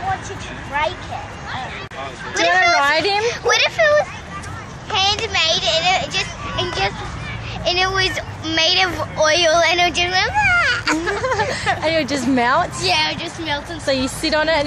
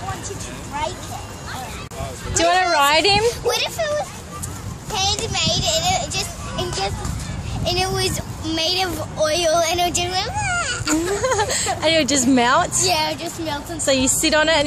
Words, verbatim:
want to break it. Do you want to ride him? What if it was handmade and it just and just and it was made of oil and it just and it just melts? Yeah, it just melts. So you sit on it and